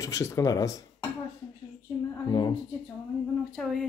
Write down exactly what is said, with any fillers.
Wszystko naraz. No właśnie, przerzucimy, ale no. Nie będzie dzieciom, one nie będą chciały jeść.